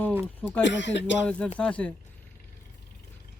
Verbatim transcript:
સુકાઈ જશે, વાવેતર થશે